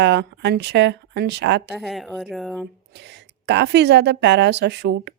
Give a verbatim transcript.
अंश है अंश आता है और काफ़ी ज़्यादा प्यारा सा शूट